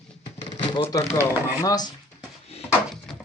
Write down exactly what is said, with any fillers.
Отака вона у нас.